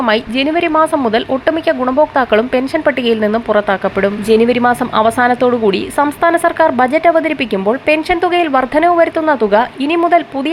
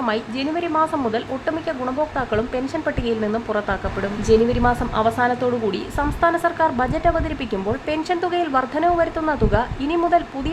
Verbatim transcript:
മായി ജനുവരി മാസം മുതൽ ഒട്ടുമിക്ക ഗുണഭോക്താക്കളും പെൻഷൻ പട്ടികയിൽ നിന്നും പുറത്താക്കപ്പെടും. ജനുവരി മാസം അവസാനത്തോടുകൂടി സംസ്ഥാന സർക്കാർ ബജറ്റ് അവതരിപ്പിക്കുമ്പോൾ പെൻഷൻ തുകയിൽ വർധനവ് വരുത്തുന്ന തുക ഇനി മുതൽ പുതിയ